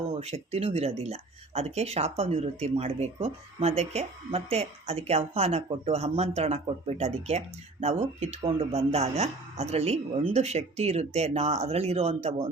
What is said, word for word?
ಶಕ್ತಿನೂ ಇರೋದಿಲ್ಲ. ಅದಕ್ಕೆ ಶಾಪ ನಿವೃತ್ತಿ ಮಾಡಬೇಕು. ಅದಕ್ಕೆ ಮತ್ತೆ ಅದಕ್ಕೆ ಆಹ್ವಾನ ಕೊಟ್ಟು ಆಮಂತ್ರಣ ಕೊಟ್ಬಿಟ್ಟು ಅದಕ್ಕೆ ನಾವು ಕಿತ್ಕೊಂಡು ಬಂದಾಗ ಅದರಲ್ಲಿ ಒಂದು ಶಕ್ತಿ ಇರುತ್ತೆ. ನಾ ಅದರಲ್ಲಿರುವಂಥ